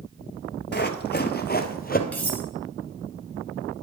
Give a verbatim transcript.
(no speech)